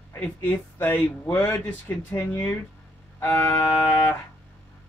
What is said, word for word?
if if they were discontinued, uh,